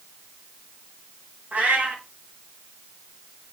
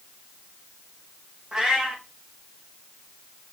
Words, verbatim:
(no speech)